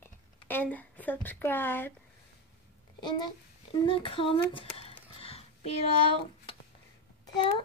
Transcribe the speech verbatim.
and subscribe. In the, in the comments below, tell